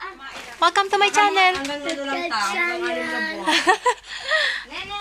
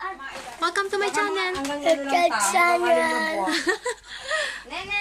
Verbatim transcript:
Welcome to my channel. Welcome to my channel.